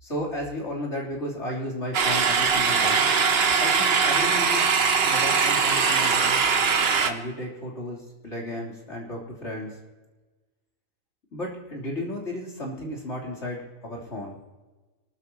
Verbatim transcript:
So as we all know that because I use my phone every single day, I think everything is mobile phone every single day, and we take photos, play games, and talk to friends. But did you know there is something smart inside our phone?